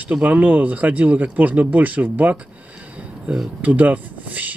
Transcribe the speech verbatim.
чтобы оно заходило как можно больше в бак, туда в